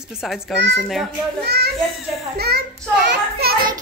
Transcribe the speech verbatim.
besides guns in there. No, no, no. Yes, jetpack. So,